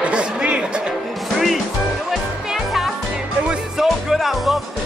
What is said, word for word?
Sweet. Sweet. It was fantastic. It was so good, I loved it.